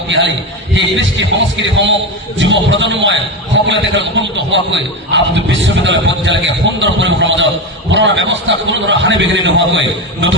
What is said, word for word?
বিহাৰী সেই কৃষ্টি সংস্কৃতিসমূহ যুৱ প্ৰজন্মই সকলোৱে তেখেতক উপনীত হোৱাকৈ বিশ্ববিদ্যালয় পৰ্যায়লৈকে সুন্দৰ পৰিৱেশৰ মাজত পুৰণা ব্যৱস্থাত কোনো ধৰণৰ হানি বিঘিনি নোহোৱাকৈ